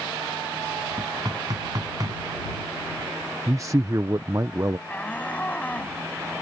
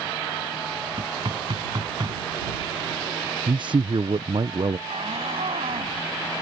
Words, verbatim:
We see here what might well